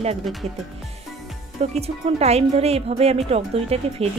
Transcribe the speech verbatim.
লাগবে খেতে। তো কিছুক্ষণ টাইম ধরে এভাবে আমি টক দইটাকে ফেটিয়ে